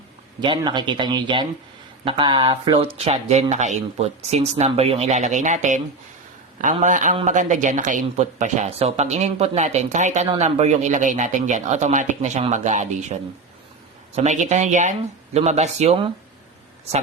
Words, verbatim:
Diyan, makikita nyo dyan. Naka-float siya din, naka-input. Since number yung ilalagay natin, ang, ma ang maganda dyan, naka-input pa siya. So, pag in-input natin, kahit anong number yung ilagay natin dyan, automatic na siyang mag-a-addition. So, makikita nyo dyan, lumabas yung